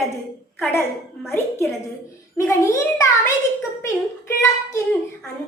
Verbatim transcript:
கடல் மறிக்கிறது. மிக நீண்ட அமைதிக்கு பின் கிழக்கின் அந்த